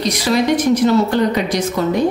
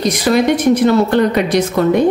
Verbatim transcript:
ఇష్టమైతే చిన్న చిన్న ముక్కలుగా కట్ చేసుకోండి.